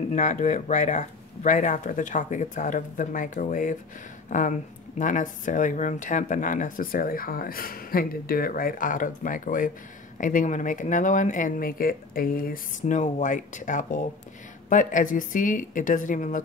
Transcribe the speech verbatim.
not do it right after right after the chocolate gets out of the microwave. Um, not necessarily room temp, but not necessarily hot. I did do it right out of the microwave. I think I'm gonna make another one and make it a Snow White apple. But as you see, it doesn't even look